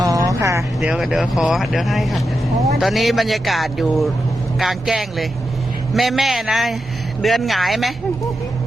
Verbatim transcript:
อ๋อค่ะเดี๋ยวเดี๋ยวขอเดี๋ยวให้ค่ะตอนนี้บรรยากาศอยู่กลางแจ้งเลยแม่แม่นะเดือนหงายไหม